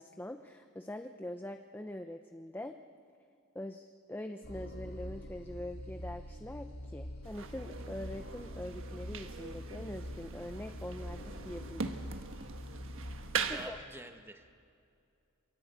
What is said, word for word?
Aslan özellikle özel öne üretimde öz, öylesine özverili, övünç verici ve övgüye değer kişiler ki hani tüm öğretim örgütleri içindeki en özgün örnek onlardır diyebilirim. Cevap geldi.